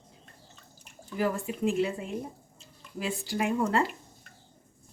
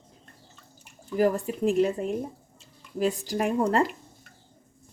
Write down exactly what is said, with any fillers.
व्यवस्थित निघल्या जाईल, वेस्ट नाही होणार.